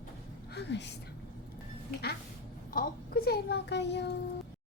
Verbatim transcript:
剥がした. 아, 어, 그잘 먹어요.